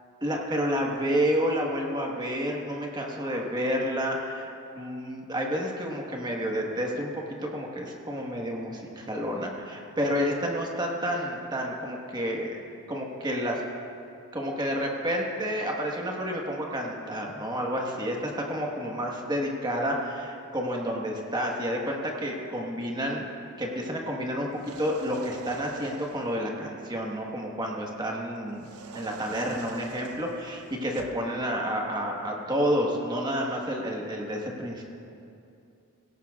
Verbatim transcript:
La pero la veo, la vuelvo a ver, no me canso de verla. Mm, hay veces que como que medio detesto un poquito, como que es como medio musicalona, pero esta no está tan tan como que como que las como que de repente aparece una flor y me pongo a cantar, ¿no? Algo así. Esta está como como más dedicada como en donde estás, y ya de cuenta que combinan que empiezan a combinar un poquito lo que están haciendo con lo de la canción, ¿no? Como cuando están en la taberna, un ejemplo, y que se ponen a, a- a- a todos, no nada más el, el- el de ese principio.